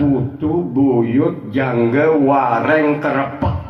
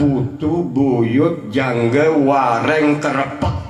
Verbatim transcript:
Putu buyut jangge wareng kerepek.